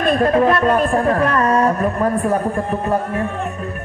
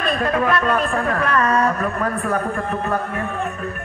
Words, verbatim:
Ketua Pelaksana Om Lukman selaku ketuplaknya.